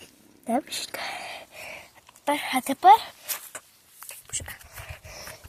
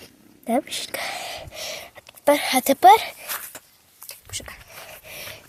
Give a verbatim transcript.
Добре. А тепер, а тепер